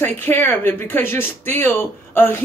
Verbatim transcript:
take care of it because you're still a